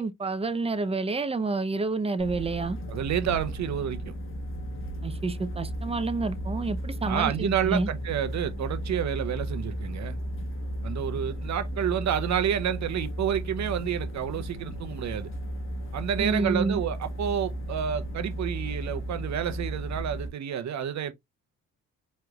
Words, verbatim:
பகல் நேர வேலையா? இல்ல ம இரவு நேர வேலையா? பகல்லேருந்து ஆரம்பிச்சு இரவு வரைக்கும். அச்சச்சோ! கஷ்டமால்லங்க இருக்கும். எப்படி ஆ அஞ்சு சமாளிச்சிருக்கீங்க? நாள்லாம் கட் அது தொடர்ச்சியா வேல வேல செஞ்சிருக்கேங்க. அந்த ஒரு நாட்கள் வந்து அதனாலயே என்னன்னு தெரியல. இப்ப வரைக்குமே வந்து எனக்கு அவ்வளோ சீக்கிரம் தூங்க முடியாது. அந்த நேரங்கள்ல வந்து ம். ஒ அப்போ அ கணிப்பொறியில உட்கார்ந்து வேலை செய்றதுனால அது தெரியாது. அதுதான் எப்